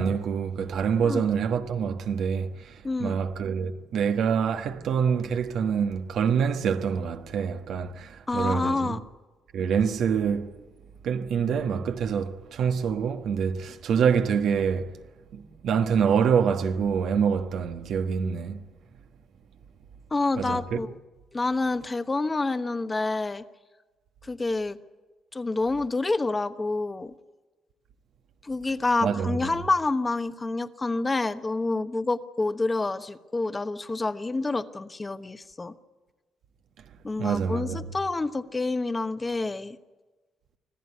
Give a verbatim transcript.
아니고 그 다른 버전을 해봤던 것 같은데 음. 막 그 내가 했던 캐릭터는 건랜스였던 것 같아. 약간 뭐라 해야 되지? 아, 그 랜스 끝인데 막 끝에서 총 쏘고 근데 조작이 되게 나한테는 어려워가지고 해먹었던 기억이 있네. 어, 맞아. 나도, 그, 나는 대검을 했는데, 그게 좀 너무 느리더라고. 무기가 맞아, 강력, 맞아. 한 방 한 방이 강력한데, 너무 무겁고 느려가지고, 나도 조작이 힘들었던 기억이 있어. 뭔가 맞아, 맞아. 몬스터 헌터 게임이란 게